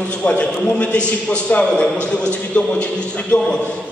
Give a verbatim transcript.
Тому ми десь їх поставили, можливо, свідомо чи несвідомо.